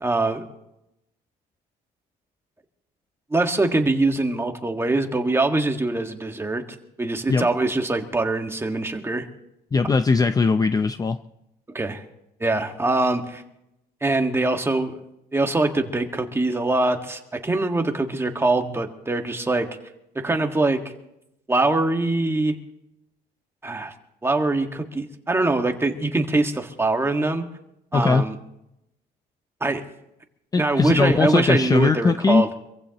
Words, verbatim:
Uh, lefse can be used in multiple ways, but we always just do it as a dessert. We just it's yep. always just like butter and cinnamon sugar. Yep, that's exactly what we do as well. Okay, yeah. Um, and they also they also like to bake cookies a lot. I can't remember what the cookies are called, but they're just like they're kind of like floury, uh, floury cookies. I don't know, like they, you can taste the flour in them. Okay. Um, I now I wish I, I wish like I knew what they were cookie? called.